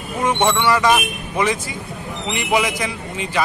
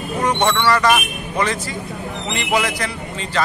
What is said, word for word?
পুরো ঘটনাটা বলেছি। উনি বলেছেন উনি